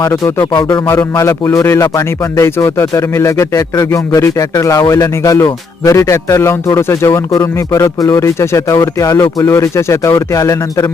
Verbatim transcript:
मारत होतो. पावडर मारून मला फुलोरीला पाणी पण द्यायचं होतं. तर मी लगेच ट्रॅक्टर घेऊन घरी ट्रॅक्टर लावायला निघालो. घरी ट्रॅक्टर लावून थोडंसं जेवण करून मी परत फुलोरीच्या शेतावरती आलो. फुलोरीच्या शेतावरती आल्यानंतर